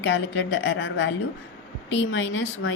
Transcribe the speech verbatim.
calculate the error value. T minus y